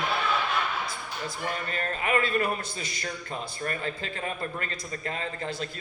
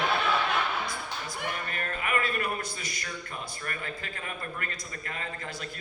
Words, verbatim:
That's why I'm here. I don't even know how much this shirt costs, right? I pick it up, I bring it to the guy. The guy's like, you